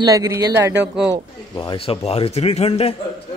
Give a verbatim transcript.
लग रही है लाडो को। भाई साहब बाहर इतनी ठंड है।